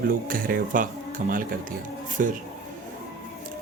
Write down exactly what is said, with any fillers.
लोग कह रहे वाह कमाल कर दिया। फिर